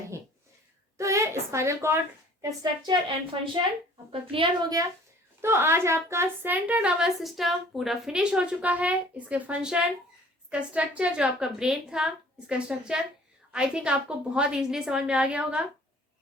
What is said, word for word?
नहीं। तो ये स्पाइनल कॉर्ड का स्ट्रक्चर एंड फंक्शन आपका क्लियर हो गया। तो आज आपका सेंट्रल नर्वस सिस्टम पूरा फिनिश हो चुका है। इसके फंक्शन, इसका स्ट्रक्चर, जो आपका ब्रेन था, इसका स्ट्रक्चर आई थिंक आपको बहुत इजीली समझ में आ गया होगा।